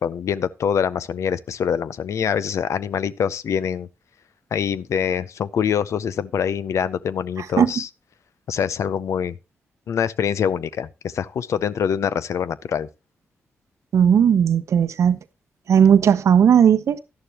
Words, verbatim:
con- viendo toda la Amazonía, la espesura de la Amazonía. A veces animalitos vienen ahí, de- son curiosos, están por ahí mirándote monitos. O sea, es algo muy, una experiencia única, que está justo dentro de una reserva natural. Mm, interesante. ¿Hay mucha fauna, dices?